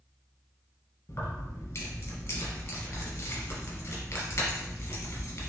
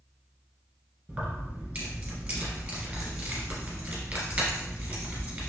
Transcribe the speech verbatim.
(no speech)